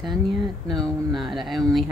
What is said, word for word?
Done yet? No, I'm not. I only have